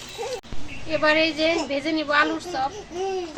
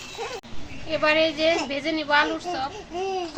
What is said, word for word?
এবারে যে ভেজে নিব আলুর চপ।